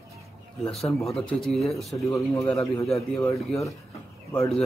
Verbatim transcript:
लहसुन बहुत अच्छी चीज़ है, उससे डिवर्मिंग वगैरह भी हो जाती है बर्ड की, और बर्ड जो